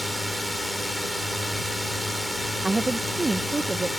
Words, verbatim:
I have been seeing proof of it